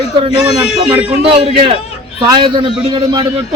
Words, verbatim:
ರೈತರ ನೋವನ್ನು ಅರ್ಥ ಮಾಡಿಕೊಂಡು ಅವರಿಗೆ ಸಹಾಯಧನ ಬಿಡುಗಡೆ ಮಾಡಬೇಕು.